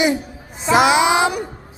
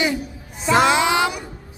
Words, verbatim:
สาม